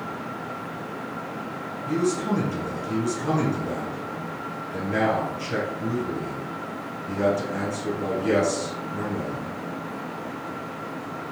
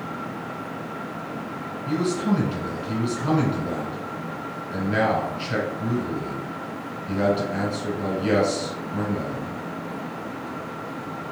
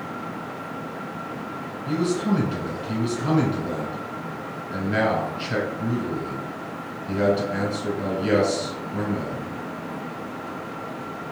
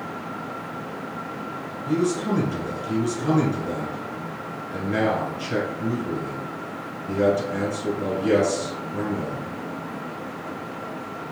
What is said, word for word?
He was coming to that, he was coming to that. And now, checked brutally, he had to answer by, yes or no.